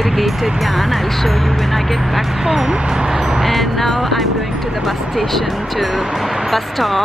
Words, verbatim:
Irrigated yarn. I'll show you when I get back home. And now I'm going to the bus station to bus stop.